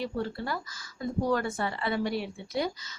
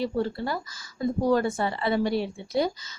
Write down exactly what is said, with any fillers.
பூ இருக்குன்னா அந்த பூவோட சாறு அதை மாதிரி எடுத்துகிட்டு